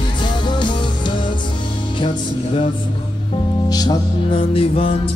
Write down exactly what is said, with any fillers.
Kerzenwerfer, Schatten an die Wand.